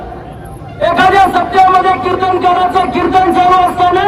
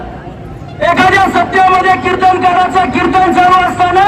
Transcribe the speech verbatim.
एखाद्या सत्यामध्ये कीर्तनकाराचं कीर्तन चालू असताना